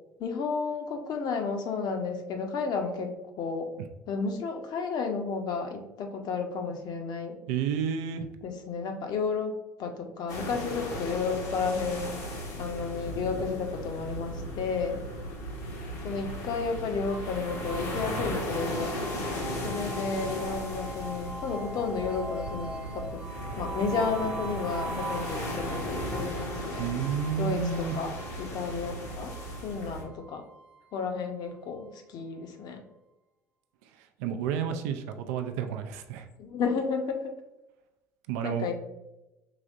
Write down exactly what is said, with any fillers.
日本国内もそうなんですけど、海外も結構、むしろ海外の方が行ったことあるかもしれないええですね。なんかヨーロッパとか、昔ちょっとヨーロッパら辺あのに留学したこともありまして、その一回やっぱりヨーロッパに行くと行きやすいんですよ。それでいろんな国、多分ほとんどヨーロッパの国、多分、まあメジャーな国はほとんど行ってるんですけど、うドイツとーん。か、イタリアとか、フィンランドとか、そこら辺結構好きですね。いやもう羨ましいしか言葉出てこないですね。まあでなんか、も、